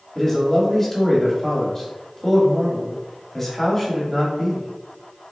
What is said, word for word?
It is a lovely story that follows, full of moral, as how should it not be?